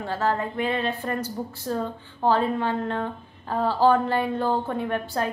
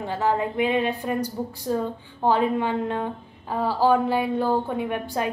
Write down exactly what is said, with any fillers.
కదా, లైక్ వేరే reference books all in one, ఆన్లైన్లో కొన్ని వెబ్సైట్స్